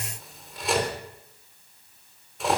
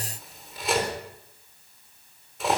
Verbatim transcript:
(no speech)